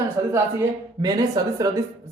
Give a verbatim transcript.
सदिश राशि है, मैंने सदिश